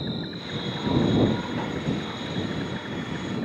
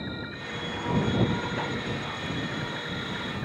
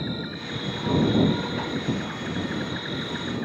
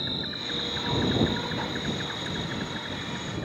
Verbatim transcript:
(no speech)